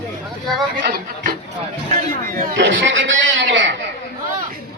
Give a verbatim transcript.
আমরা